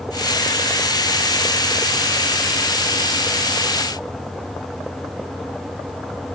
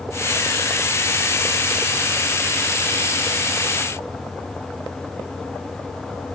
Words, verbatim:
(no speech)